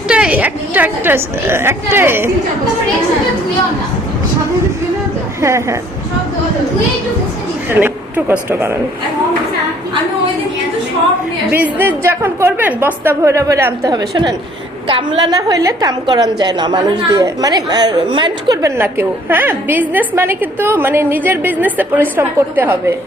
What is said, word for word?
একটা একটা একটা হ্যাঁ হ্যাঁ একটু কষ্ট করেন। বিজনেস যখন করবেন বস্তা ভরে ভরে আনতে হবে। শোনেন, কামলা না হইলে কাম করান যায় না মানুষ দিয়ে, মানে মাইন্ড করবেন না কেউ। হ্যাঁ, বিজনেস মানে কিন্তু মানে নিজের বিজনেসে পরিশ্রম করতে হবে।